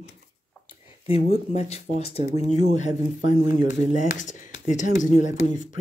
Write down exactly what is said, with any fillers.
They work much faster when you're having fun, when you're relaxed. There are times in your life when you've